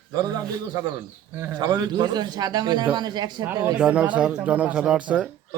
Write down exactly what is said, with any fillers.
জনক স্যার জনক স্যার আসছে।